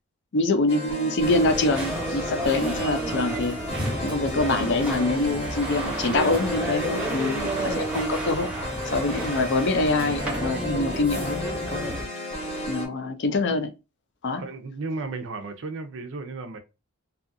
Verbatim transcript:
Ví dụ như sinh viên ra trường thì sắp tới nó sẽ ra trường thì công việc cơ bản đấy mà nếu như sinh viên chỉ đáp ứng như thế thì nó sẽ không có cơ hội so với những người vừa biết a i vừa nhiều kinh nghiệm nhiều uh, kiến thức hơn đấy. Đó. Nhưng mà mình hỏi một chút nhé, ví dụ như là mình